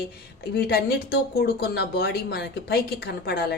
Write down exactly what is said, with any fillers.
వీటన్నిటితో కూడుకున్న బాడీ మనకి పైకి కనపడాలంటే